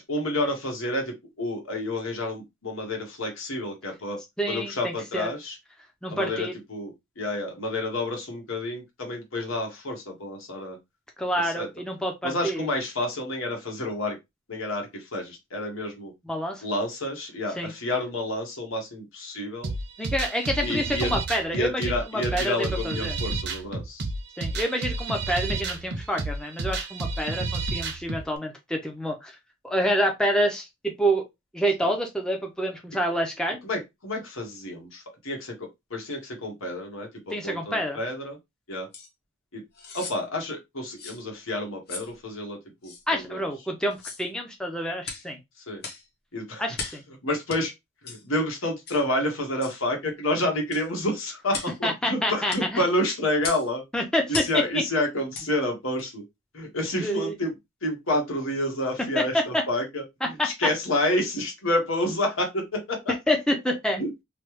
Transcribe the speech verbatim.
o melhor a fazer é tipo, o, eu arranjar uma madeira flexível, que é para quando eu puxar para trás, não partir. Madeira, tipo, yeah, yeah, madeira dobra-se um bocadinho, que também depois dá a força para lançar a. Claro, a e não pode partir. Mas acho que o mais fácil nem era fazer o arco, nem era arco e flechas, era mesmo uma lança? lanças, yeah, afiar uma lança o máximo possível. É que até podia e, ser com uma pedra, eu imagino que uma pedra dê para fazer. Força no braço. Sim, eu imagino que uma pedra, imagina, não temos facas, né? Mas eu acho que uma pedra conseguimos eventualmente ter tipo uma. Arranjar pedras tipo jeitosas, tá, para podermos começar a lascar. Como é, como é que fazíamos? Tinha que ser com, pois tinha que ser com pedra, não é? Tipo, tinha que ser com pedra. pedra yeah. E, opa, acha que conseguimos afiar uma pedra ou fazê-la tipo. Acho, bro, com o tempo que tínhamos, estás a ver? Acho que sim. Sim. E depois, acho que sim. Mas depois deu-nos tanto trabalho a fazer a faca que nós já nem queríamos usá-la para, para não estragá-la. Isso ia, isso ia acontecer, aposto. Assim foi tipo, tipo quatro dias a afiar esta faca. Esquece lá isso, isto não é para usar.